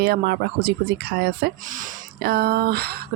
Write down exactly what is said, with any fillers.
এয়া মাৰ পৰা খুজি খুজি খাই আছে।